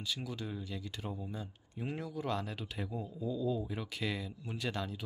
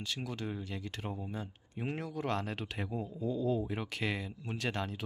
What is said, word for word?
친구들 얘기 들어보면 육십육으로 안 해도 되고 오십오 이렇게 문제 난이도